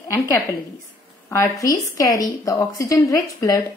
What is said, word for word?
and capillaries. Arteries carry the oxygen-rich blood